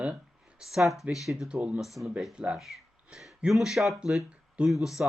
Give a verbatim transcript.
sert ve şiddet olmasını bekler. Yumuşaklık, duygusal